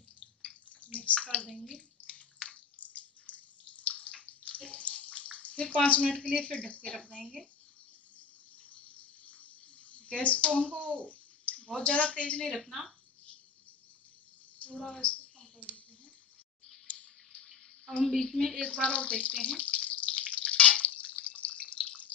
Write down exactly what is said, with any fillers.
Mix कर देंगे। फिर पाँच मिनट के लिए फिर ढक के रख देंगे। गैस को हमको बहुत ज़्यादा तेज नहीं रखना, थोड़ा इसको कम कर देते हैं। अब हम बीच में एक बार और देखते हैं।